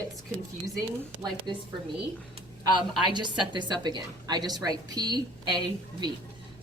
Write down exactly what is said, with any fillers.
It's confusing like this for me. Um, I just set this up again. I just write P A V.